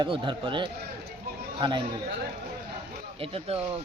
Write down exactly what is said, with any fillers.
তাকে উদ্ধার করে থানায় নিয়ে। এটা তো